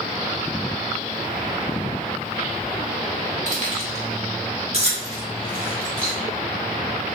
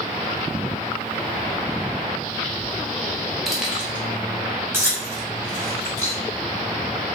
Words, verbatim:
(no speech)